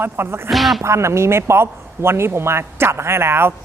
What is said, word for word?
ผ่อนสักห้าพันอ่ะมีไหมป๊อปวันนี้ผมมาจัดให้แล้ว